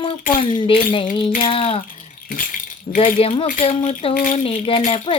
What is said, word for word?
పొందినయ్యా గజముఖముతోని Ganapati